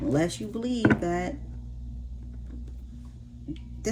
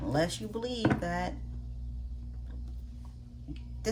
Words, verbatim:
unless you believe that